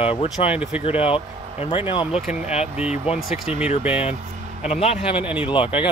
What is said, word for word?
Uh, we're trying to figure it out, and right now I'm looking at the one sixty meter band, and I'm not having any luck. I got